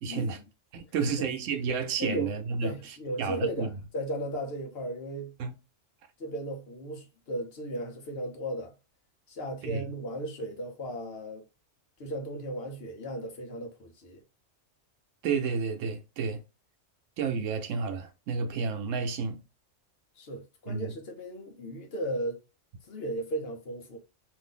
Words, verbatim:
以前的都是在一些比较浅的有那种有小的湖。机会的，在加拿大这一块儿，因为这边的湖的资源还是非常多的。夏对，天玩水的话，就像冬天玩雪一样的，非常的普及。对对对对对，钓鱼啊挺好的，那个培养耐心。是，关键嗯，是这边鱼的资源也非常丰富。